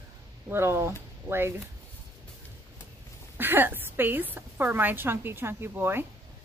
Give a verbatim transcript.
little leg space for my chunky, chunky boy.